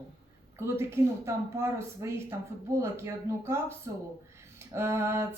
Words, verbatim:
Коли ти кинув там пару своїх там футболок і одну капсулу,